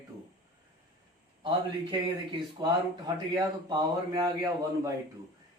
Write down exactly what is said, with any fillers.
To. अब लिखेंगे, देखिए स्क्वायर रूट हट गया तो पावर में आ गया वन बाई टू।